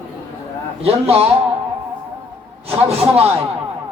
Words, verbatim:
এজন্য সব সময়